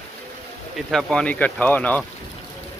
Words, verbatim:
इत्थै पानी किट्ठा होना